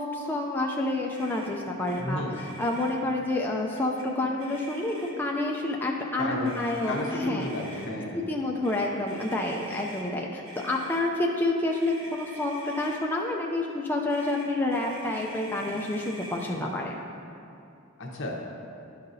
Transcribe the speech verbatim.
Song আসলে শোনার চেষ্টা করে না। হুম। আ মনে করে যে আ সফট গানগুলো শুনলে একটু কানে আসলে একটা কানে আরামদায়ক কানে হ্যাঁ, স্বস্তি দেয়। হ্যাঁ, হ্যাঁ। স্মৃতিমধুর একদম দেয়, একদমই তাই। তো আপনার ক্ষেত্রেও কি আসলে কোনো সফট গান শোনা হয় নাকি সচরাচর আপনি র্যাপ টাইপের গানই আসলে শুনতে পছন্দ করেন? আচ্ছা